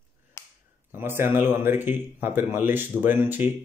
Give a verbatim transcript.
నమస్తే అన్నలు అందరికీ, నా పేరు మల్లేష్, దుబాయ్ నుంచి.